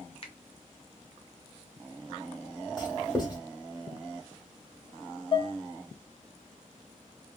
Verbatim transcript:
(no speech)